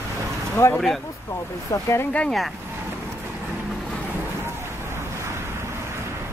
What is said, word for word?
Não olha nem para os pobres, só querem ganhar.